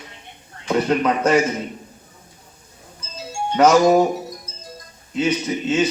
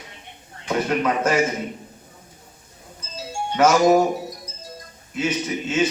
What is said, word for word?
Press meet ಮಾಡ್ತಾ ಇದ್ದೀನಿ. ನಾವು ಇಷ್ಟು ಈ